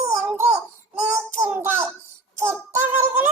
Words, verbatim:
என்று நினைக்கின்றாய். கெட்டவர்களும்